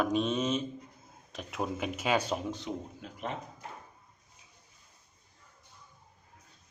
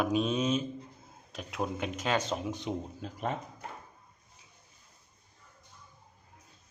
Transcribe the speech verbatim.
วันนี้จะชนกันแค่สองสูตรนะครับ